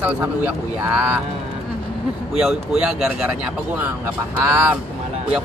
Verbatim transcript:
kesel sama Uya Kuya. Uya Kuya gara-garanya apa gue nggak paham.